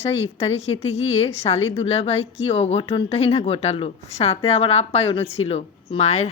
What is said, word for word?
বাসায় ইফতারি খেতে গিয়ে শালি দুলাভাই কি অঘটনটাই না ঘটালো, সাথে আবার আপ্যায়নও ছিল। মায়ের